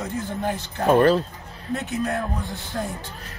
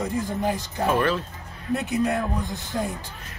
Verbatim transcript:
But he's a nice guy. Oh, really? Mickey Mantle was a saint.